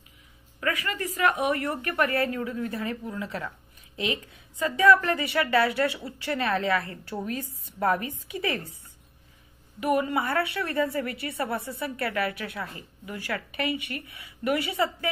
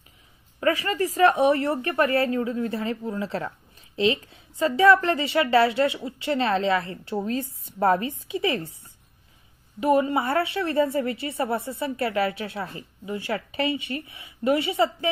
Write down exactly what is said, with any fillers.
प्रश्न तिसरा अ, योग्य पर्याय निवडून विधाने पूर्ण करा. एक, सध्या आपल्या देशात डॅश डॅश उच्च न्यायालय आहेत, चोवीस, बावीस की तेवीस. दोन, महाराष्ट्र विधानसभेची सभासद संख्या डॅश डॅश आहे, दोनशे अठ्ठ्याऐंशी, दोनशे सत्त्याऐंशी